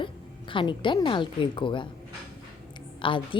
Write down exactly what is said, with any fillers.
খানিকটা নারকেল কোড়া আর